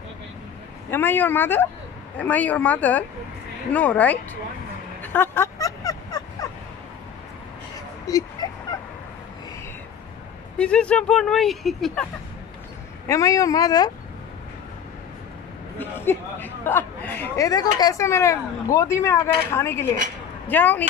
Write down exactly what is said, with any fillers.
Am I your mother? Am I your mother? No, right? He just jumped on my Am I your mother? ये देखो कैसे मेरे गोदी में आ गया खाने के लिए. जाओ